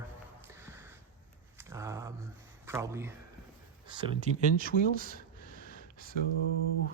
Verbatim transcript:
um, probably seventeen inch wheels. So